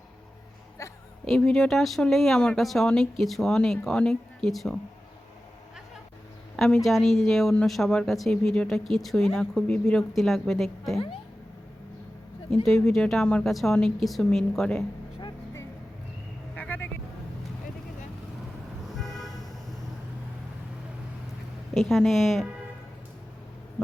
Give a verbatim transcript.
এই ভিডিওটা আসলেই আমার কাছে অনেক কিছু, অনেক অনেক কিছু। আমি জানি যে অন্য সবার কাছে এই ভিডিওটা কিছুই না, খুবই বিরক্তি লাগবে দেখতে, কিন্তু এই ভিডিওটা আমার কাছে অনেক কিছু মিন করে। এখানে